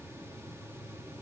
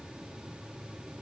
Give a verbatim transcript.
(no speech)